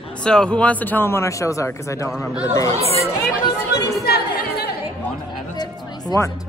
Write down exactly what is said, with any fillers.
So, who wants to tell them when our shows are? Because I don't remember the dates. April twenty-seventh. One at a time. One.